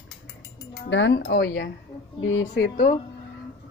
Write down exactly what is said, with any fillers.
Dan oh ya, di situ